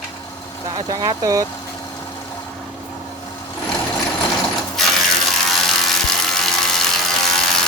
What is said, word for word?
Tak aja ngatut.